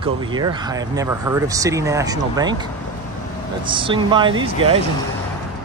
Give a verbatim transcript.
Over here, I have never heard of City National Bank. Let's swing by these guys and